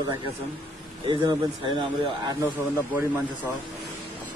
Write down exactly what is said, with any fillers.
राखेका छन्। एकजना पनि छैन। हाम्रो आठ नौ सौ भन्दा बढी मान्छे छ।